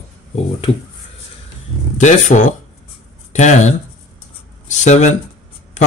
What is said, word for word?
over two. Therefore, tan seven